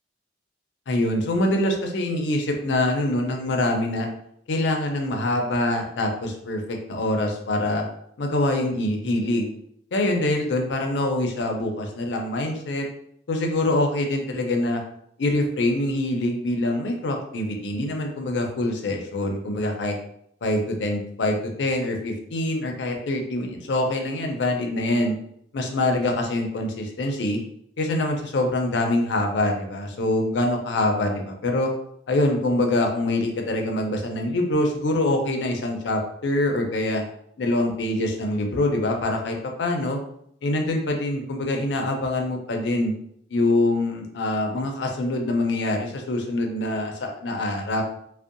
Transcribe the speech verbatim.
Ayun. So, madalas kasi iniisip na ano 'no, ng marami na kailangan ng mahaba tapos perfect na oras para magawa yung i hilig. Kaya yun, dahil dun parang nauuwi sa bukas na lang mindset. So, siguro okey din talaga na i-reframe yung hilig bilang micro activity, hindi naman kumbaga full session. Kumbaga kahit five to ten, five to ten or fifteen or kahit thirty minutes, so okey lang yan, valid na yan. Mas mahalaga kasi yung consistency kaysa naman sa sobrang daming haba, 'di ba? So, gaano kahaba, 'di ba? Pero ayun, kumbaga kung mahilig ka talaga magbasa ng libro, siguro okey na isang chapter or kaya dalawang pages ng libro, 'di ba? Para kahit papaano, eh, nandun pa din, kumbaga inaabangan mo pa din yung, ah, mga kasunod na mangyayari sa susunod na sa na araw.